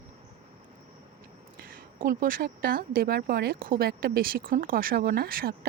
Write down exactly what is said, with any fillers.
কুলপো শাকটা দেবার পরে খুব একটা বেশিক্ষণ কষাবো না, শাকটা